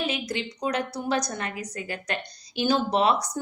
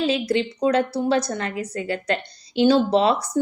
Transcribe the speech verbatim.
ಇಲ್ಲಿ ಗ್ರಿಪ್ ಕೂಡ ತುಂಬಾ ಚೆನ್ನಾಗಿ ಸಿಗುತ್ತೆ. ಇನ್ನು ಬಾಕ್ಸ್